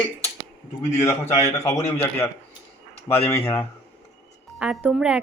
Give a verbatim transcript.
টুপি দিলে দেখো চা এটা খাবো নি আমি চাটি আর বাজে মেয়ে না। আর তোমরা